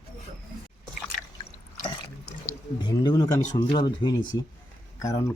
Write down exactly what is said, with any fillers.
ভেন্ডিগুলোকে আমি সুন্দরভাবে ধুয়ে নিয়েছি, কারণ